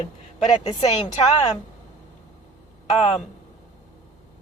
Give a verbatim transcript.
But at the same time, um,